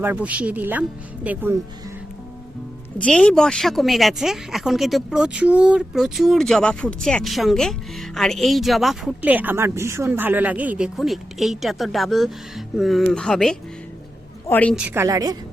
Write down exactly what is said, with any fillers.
আবার বসিয়ে দিলাম। দেখুন যেই বর্ষা কমে গেছে এখন কিন্তু প্রচুর প্রচুর জবা ফুটছে একসঙ্গে, আর এই জবা ফুটলে আমার ভীষণ ভালো লাগে। এই দেখুন এইটা তো ডাবল হবে অরেঞ্জ কালারের।